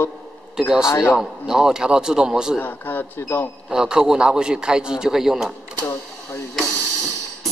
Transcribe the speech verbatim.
这个要使用，然后调到自动模式，开到自动，呃，客户拿回去开机就可以用了。就可以用。